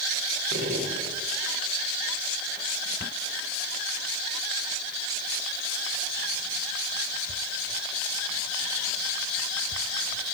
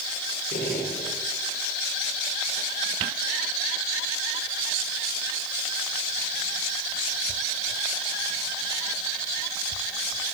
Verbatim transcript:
(no speech)